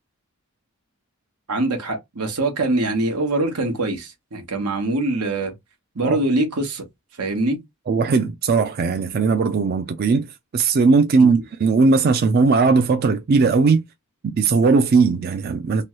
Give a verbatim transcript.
عندك حق، بس هو كان يعني اوفرول كان كويس، يعني كان معمول آه، برضه اه، ليه قصة، فاهمني؟ هو حلو بصراحة يعني، خلينا برضو منطقيين. بس ممكن نقول مثلا عشان هم قعدوا فترة كبيرة قوي بيصوروا فيه يعني.